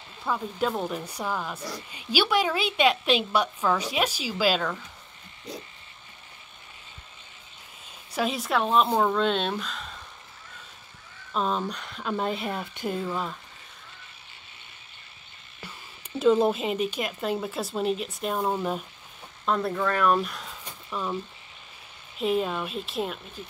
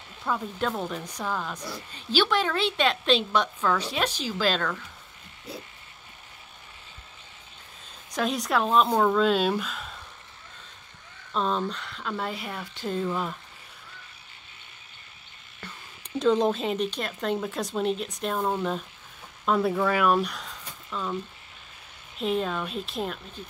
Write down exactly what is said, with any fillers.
probably doubled in size. You better eat that thing butt first. Yes, you better. So he's got a lot more room. Um, I may have to uh, do a little handicap thing, because when he gets down on the on the ground, um, he uh, he can't he